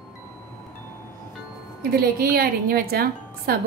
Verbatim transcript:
ഇതിലേക്ക് ഈ അരിഞ്ഞു വെച്ച സബോള